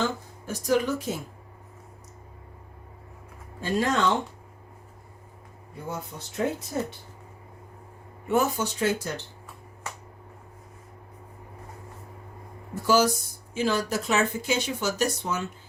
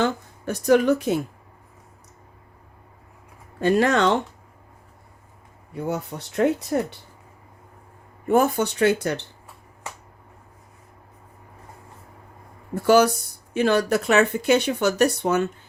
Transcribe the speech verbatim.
still looking. And now you are frustrated. You are frustrated. Because, you know, the clarification for this one